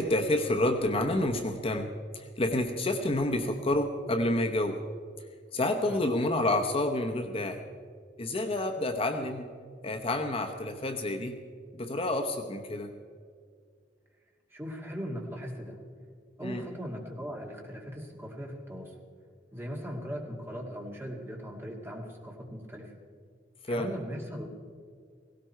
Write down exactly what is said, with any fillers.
التأخير في الرد معناه إنه مش مهتم، لكن اكتشفت إنهم بيفكروا قبل ما يجاوبوا. ساعات باخد الأمور على أعصابي من غير داعي. إزاي بقى أبدأ أتعلم أتعامل مع اختلافات زي دي بطريقة أبسط من كده؟ شوف، حلو إنك لاحظت ده. أول مم. خطوة إنك تدور على الاختلافات الثقافية في التواصل، زي مثلا قراءة مقالات أو مشاهدة فيديوهات عن طريقة التعامل في ثقافات مختلفة. كمان فعلا. لما يحصل